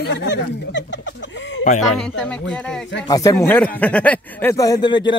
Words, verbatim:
Vaya, Esta vaya. gente me quiere... Hacer mujer. Esta gente me quiere